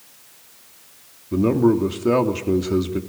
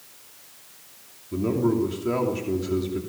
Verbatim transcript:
The number of establishments has been